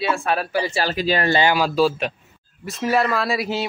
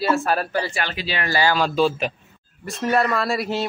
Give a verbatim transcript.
सारे पहले चल के जो लाया मैं दुध बिस्मिल्लाहिर्रहमानिर्रहीम